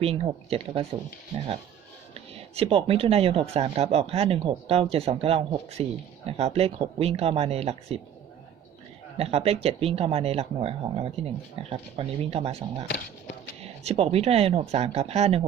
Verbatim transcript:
วิ่งหก เจ็ดแล้วก็ศูนย์นะครับสิบหกมิถุนายนหกสามครับออกห้าหนึ่งหก เก้าเจ็ดสองตารางหกสี่นะครับเลขหกวิ่งเข้ามาในหลักสิบนะครับเลขเจ็ดวิ่งเข้ามาในหลักหน่วยของรางวัลที่หนึ่งนะครับวันนี้วิ่งเข้ามาสองหลักสิบหกมิถุนายนหกสามครับห้าหนึ่ง